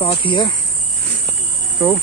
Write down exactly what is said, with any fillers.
आती है तो